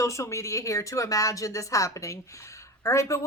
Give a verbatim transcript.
social media here to imagine this happening. All right, but